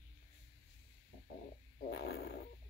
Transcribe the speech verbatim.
(no speech)